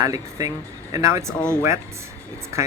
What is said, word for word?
metallic thing, and now it's all wet. It's kind